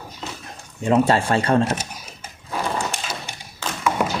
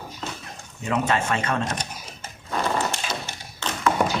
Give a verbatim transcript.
เดี๋ยวลองจ่ายไฟเข้านะครับ